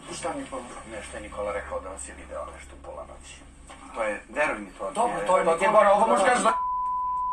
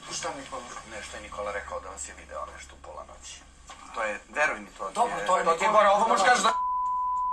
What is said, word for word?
Šta Nikola? Nešto je Nikola rekao da vas je video nešto u pola noći. To je, veruj mi, to je... Dobro, to je Nikola. Ovo možeš kaži da...